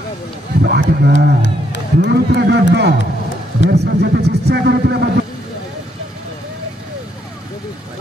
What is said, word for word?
ଦୌଡ଼ୁଥିଲେ ଡବା ବ୍ୟାଟ୍ସମ୍ୟାନ୍ ଯେତେ ଚେଷ୍ଟା କରୁଥିଲେ ମଧ୍ୟ